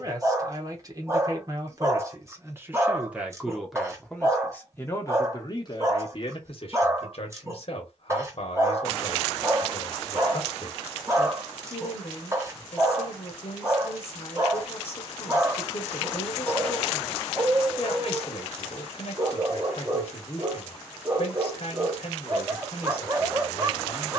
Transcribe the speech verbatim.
rest, I like to indicate my authorities and to show their good or bad qualities, in order that the reader may be in a position to judge himself how far these authorities are trusted. But seemingly, the several things inside would have sufficed to keep it in this fortnight. They are isolated or connected by fragmented roofing. Twigs hang tenderly as honeysuckle on the